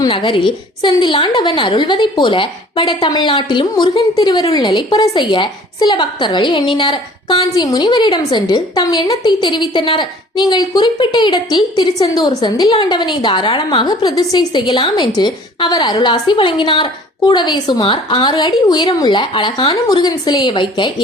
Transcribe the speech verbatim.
நகரில் செந்தில் ஆண்டவன் அருள்வதைப் போல வட தமிழ்நாட்டிலும் முருகன் திருவருள் நிலைபெற செய்ய சில பக்தர்கள் எண்ணினர். காஞ்சி முனிவரிடம் சென்று தம் எண்ணத்தை தெரிவித்தனர். நீங்கள் குறிப்பிட்ட இடத்தில் திருச்செந்தூர் செந்தில் ஆண்டவனை தாராளமாக பிரதிஷ்டை செய்யலாம் என்று அவர் அருளாசி வழங்கினார். கூடவே சுமார் ஆறு அடி உயரமுள்ள அழகான முருகன் சிலையை வைக்க